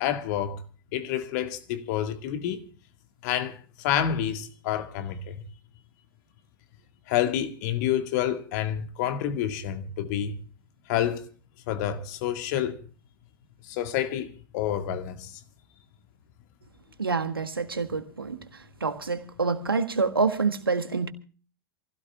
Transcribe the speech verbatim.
at work, it reflects the positivity and families are committed. Healthy individual and contribution to be health for the social society or wellness. Yeah, that's such a good point. Toxic work culture often spills into